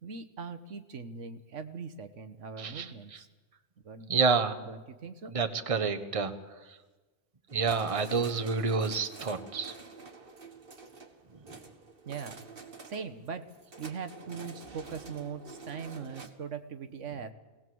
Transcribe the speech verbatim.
We are keep changing every second our movements. But Yeah, don't you think so? that's correct. Uh, yeah, I those videos thoughts. Yeah, same. But we have tools, focus modes, timers, productivity app.